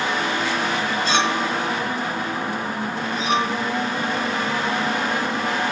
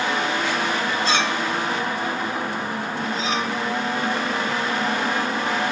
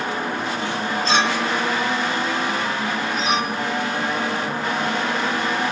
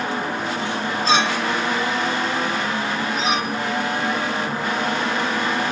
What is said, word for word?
(no speech)